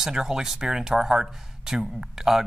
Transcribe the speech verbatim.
Send your Holy Spirit into our heart to uh,